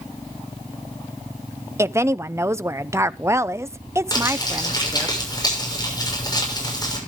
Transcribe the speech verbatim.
If anyone knows where a dark well is, it's my friend Skip.